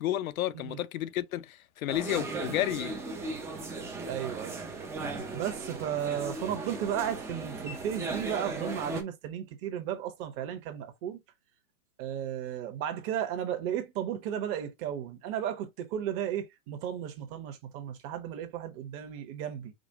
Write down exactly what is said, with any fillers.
جوه المطار، كان مطار كبير جدا في ماليزيا وجري. ايوه بس ف... فانا فضلت بقى قاعد في في الفيس دي بقى، فضلنا قاعدين مستنيين كتير. الباب اصلا فعلا كان مقفول. آه بعد كده انا ب... لقيت طابور كده بدأ يتكون. انا بقى كنت كل ده ايه، مطنش مطنش مطنش لحد ما لقيت واحد قدامي جنبي